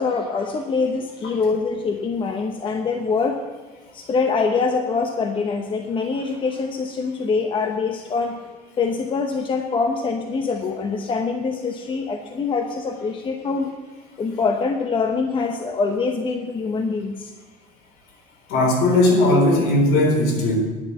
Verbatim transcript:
also play this key role in shaping minds, and their work spread ideas across continents. Like many education systems today are based on principles which are formed centuries ago. Understanding this history actually helps us appreciate how important learning has always been to human beings. Transportation always influences history.